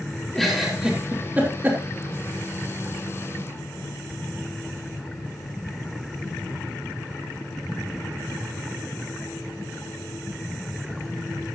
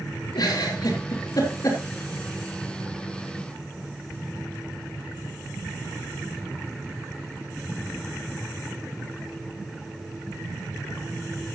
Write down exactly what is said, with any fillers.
(no speech)